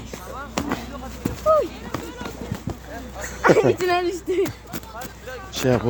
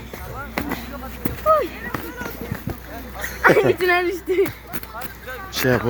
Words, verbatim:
İçine düştü. Şey yap